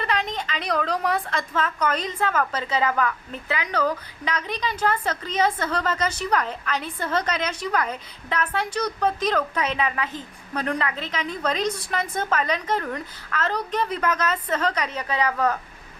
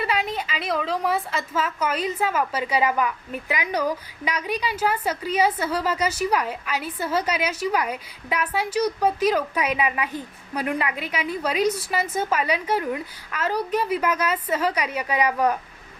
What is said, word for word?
मच्छरदाणी आणि ओडोमॉस अथवा कॉईलचा वापर करावा। मित्रांनो, नागरिकांच्या सक्रिय सहभागाशिवाय आणि सहकार्याशिवाय डासांची उत्पत्ती रोखता येणार नाही, म्हणून नागरिकांनी वरील सूचनांचं पालन करून आरोग्य विभागात सहकार्य करावं।